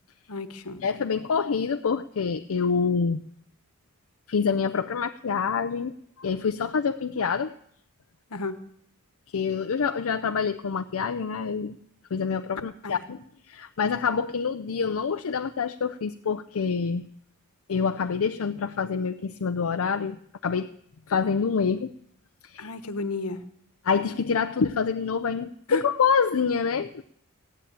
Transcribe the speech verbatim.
Ai, que show. É, foi bem corrido, porque eu fiz a minha própria maquiagem, e aí fui só fazer o penteado, Aham. que eu, eu já, eu já trabalhei com maquiagem, né? Eu fiz a minha própria maquiagem. Mas acabou que no dia eu não gostei da maquiagem que eu fiz, porque eu acabei deixando para fazer meio que em cima do horário, acabei fazendo um erro. Ai, que agonia. Aí tive que tirar tudo e fazer de novo, aí ficou boazinha, né?